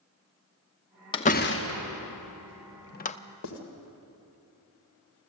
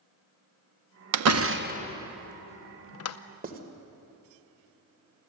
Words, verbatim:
(no speech)